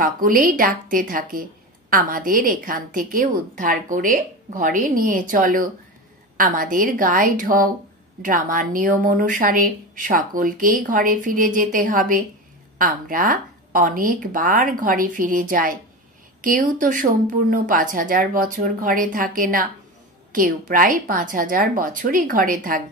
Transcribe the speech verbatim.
সকলেই ডাকতে থাকে, আমাদের এখান থেকে উদ্ধার করে ঘরে নিয়ে চলো, আমাদের গাইড হও। ড্রামার নিয়ম অনুসারে সকলকেই ঘরে ফিরে যেতে হবে। আমরা অনেকবার ঘরে ফিরে যাই। কেউ তো সম্পূর্ণ পাঁচ হাজার বছর ঘরে থাকে না, কেউ প্রায় পাঁচ হাজার বছরই ঘরে থাকবে।